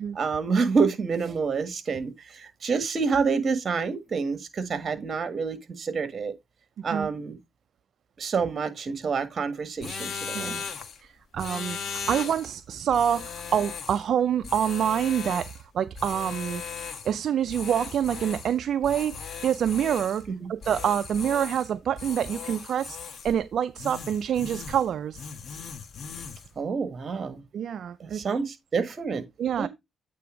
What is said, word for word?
um, with minimalist and just see how they design things because I had not really considered it Mhm. um, so much until our conversation today. Um, I once saw a, a home online that like um as soon as you walk in, like in the entryway, there's a mirror, Mhm. but the uh, the mirror has a button that you can press and it lights up and changes colors. Oh, wow. Yeah, That it, sounds different. yeah, Huh.